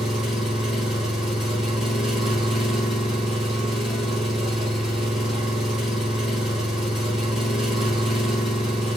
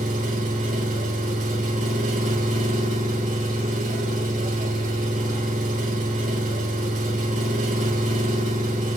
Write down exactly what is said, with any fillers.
(no speech)